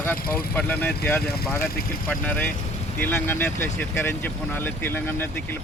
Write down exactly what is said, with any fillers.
भागात पाऊस पडला नाही ते आज भागात देखील पडणार आहे. तेलंगणातल्या शेतकऱ्यांचे फोन आले, तेलंगणात देखील